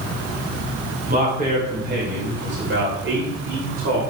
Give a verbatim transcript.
mock bear companion was about eight feet tall.